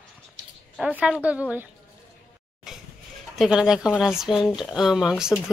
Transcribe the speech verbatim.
স্নান করবো বলে। তো এখানে দেখো আমার হাজব্যান্ড মাংস